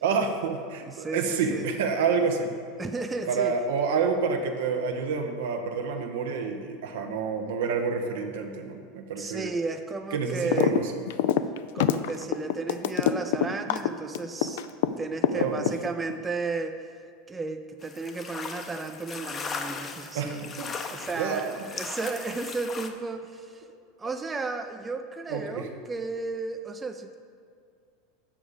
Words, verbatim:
Ah, sí, sí, sí, sí. algo así. Para, Sí, o algo para que te ayude a perder la memoria y ajá, no, no ver algo referente al tema. Me sí, parece es que como necesito algo que, así. como que si le tienes miedo a las arañas, entonces tienes que Oh. básicamente que, que te tienen que poner una tarántula en la mano, una cosa así. O sea, ese, ese tipo. O sea, yo Ok. creo que, o sea, si